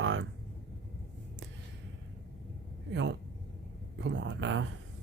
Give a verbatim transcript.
time. You know, come on now.